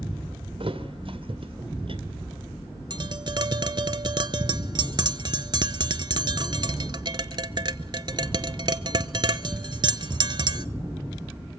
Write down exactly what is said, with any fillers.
(no speech)